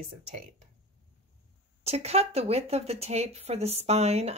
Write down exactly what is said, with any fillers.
piece of tape. To cut the width of the tape for the spine,